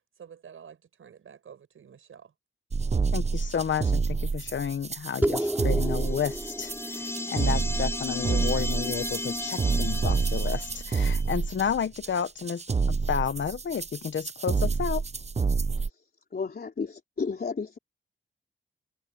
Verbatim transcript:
So with that, I'd like to turn it back over to you, Michelle. Thank you so much, and thank you for sharing how you're creating a list. And that's definitely rewarding when you're able to check things off your list. And so now I'd like to go out to Miz Val Medley, if you can just close us out. Well, happy, happy